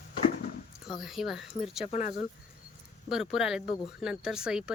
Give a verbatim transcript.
बघा ही बा मिरच्या पण अजून भरपूर आलेत, बघू नंतर सई